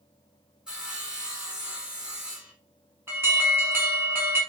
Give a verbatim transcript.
(no speech)